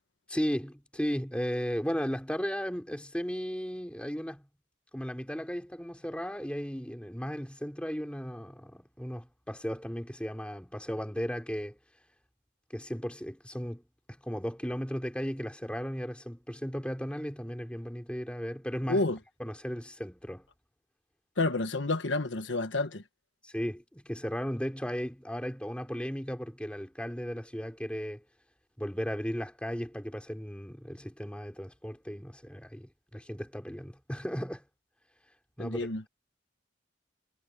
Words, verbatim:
Sí, sí. Eh, bueno, en Las Tarrias es es semi. Hay una. Como en la mitad de la calle está como cerrada y hay en el- más en el centro hay una, unos paseos también que se llama Paseo Bandera que, que es cien por ciento, que son, es como dos kilómetros de calle que la cerraron y ahora es cien por ciento peatonal y también es bien bonito ir a ver, pero es más Uh, para conocer el centro. claro, pero son dos kilómetros, es bastante. Sí, es que cerraron. De hecho, hay, ahora hay toda una polémica porque el alcalde de la ciudad quiere volver a abrir las calles para que pasen el sistema de transporte y no sé, ahí la gente está peleando. No, pero Entiendo.